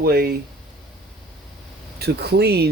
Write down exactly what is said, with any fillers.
way to clean